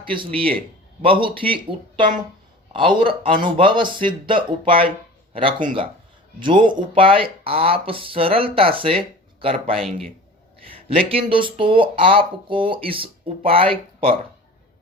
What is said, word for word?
किस लिए बहुत ही उत्तम और अनुभव सिद्ध उपाय रखूंगा, जो उपाय आप सरलता से कर पाएंगे। लेकिन दोस्तों, आपको इस उपाय पर